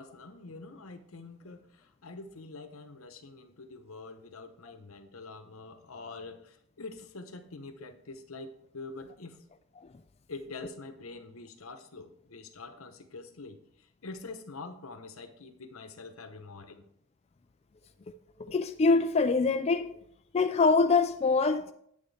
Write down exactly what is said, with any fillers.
Now, you know, I think uh, I do feel like I'm rushing into the world without my mental armor, or it's such a teeny practice. Like, uh, but if it tells my brain we start slow, we start consequently, it's a small promise I keep with myself every morning. It's beautiful, isn't it? Like how the small